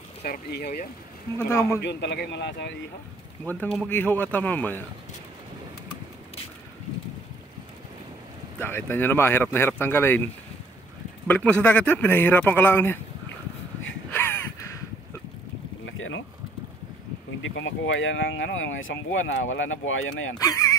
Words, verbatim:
Sarap ihaw yan. Maganda mag... Yun talaga yung malasa ihaw. Maganda nga mag-ihaw ata mamaya. Nakita nyo naman, hirap na hirap tanggalin. Balik mo sa dagat yan, pinahihirapan ka lang niya. Laki ano? Kung hindi pa makuha yan ng ano, yung isang buwan na, wala na buhayan na yan.